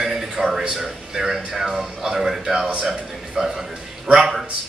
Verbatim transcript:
An IndyCar racer. They were in town on their way to Dallas after the Indy five hundred. Roberts